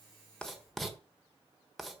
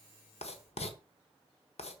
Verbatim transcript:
(no speech)